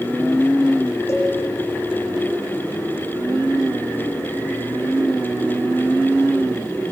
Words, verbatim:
(no speech)